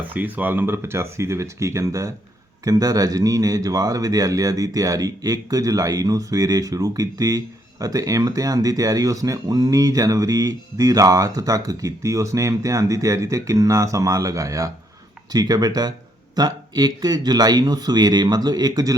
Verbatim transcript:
सवाल नंबर पचासी ਦੇ ਵਿੱਚ ਕੀ ਕਹਿੰਦਾ ਹੈ? ਕਹਿੰਦਾ ਰਜਨੀ ਨੇ ਜਵਾਹਰ ਵਿਦਿਆਲਿਆ ਦੀ ਤਿਆਰੀ ਇੱਕ ਜੁਲਾਈ ਨੂੰ ਸਵੇਰੇ ਸ਼ੁਰੂ ਕੀਤੀ ਅਤੇ ਇਮਤਿਹਾਨ ਦੀ ਤਿਆਰੀ ਉਸਨੇ ਉੱਨੀ ਜਨਵਰੀ ਦੀ ਰਾਤ ਤੱਕ ਕੀਤੀ। ਉਸਨੇ ਇਮਤਿਹਾਨ ਦੀ ਤਿਆਰੀ ਤੇ ਕਿੰਨਾ ਸਮਾਂ ਲਗਾਇਆ? ਠੀਕ ਹੈ ਬੇਟਾ, ਤਾਂ ਇੱਕ ਜੁਲਾਈ ਨੂੰ ਸਵੇਰੇ ਮਤਲਬ ਇੱਕ